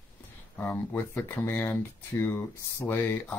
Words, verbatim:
um, with the command to slay